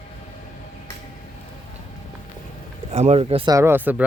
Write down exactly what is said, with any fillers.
আমার কাছে আরও আছে।